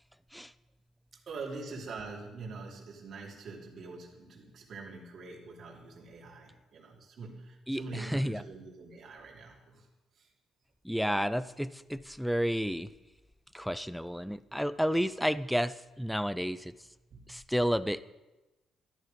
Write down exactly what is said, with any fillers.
Well, at least it's uh, you know, it's, it's nice to, to be able to, to experiment and create without using A I. You know, there's too, too many Yeah, companies yeah. that are using A I right now. Yeah, that's it's it's very questionable, and it, I, at least I guess nowadays it's still a bit